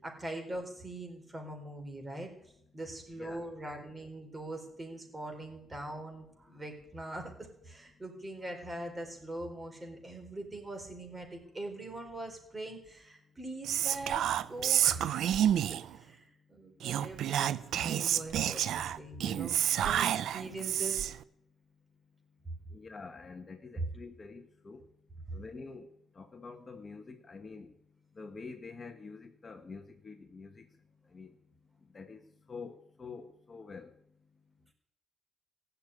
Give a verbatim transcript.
a kind of scene from a movie, right? The Yeah. slow running, those things falling down, Vecna looking at her, the slow motion, everything was cinematic. Everyone was praying, please, Max, Stop go. screaming. Your blood Everyone, tastes everyone was better saying, you in know, have you experienced this? silence. Yeah, and that is actually very true. When you talk about the music, I mean, the way they have used it, the music video, music, I mean, that is so, so, so well.